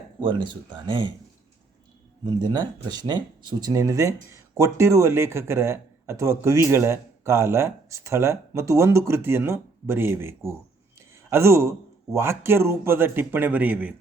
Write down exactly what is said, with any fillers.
ವರ್ಣಿಸುತ್ತಾನೆ. ಮುಂದಿನ ಪ್ರಶ್ನೆ ಸೂಚನೆ ಏನಿದೆ? ಕೊಟ್ಟಿರುವ ಲೇಖಕರ ಅಥವಾ ಕವಿಗಳ ಕಾಲ, ಸ್ಥಳ ಮತ್ತು ಒಂದು ಕೃತಿಯನ್ನು ಬರೆಯಬೇಕು. ಅದು ವಾಕ್ಯ ರೂಪದ ಟಿಪ್ಪಣಿ ಬರೆಯಬೇಕು.